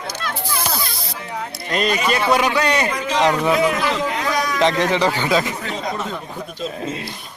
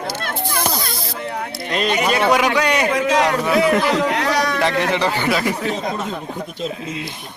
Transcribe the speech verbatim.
cake वर नको टाकायचं डॉक्टर टाक